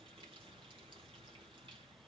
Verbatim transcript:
(no speech)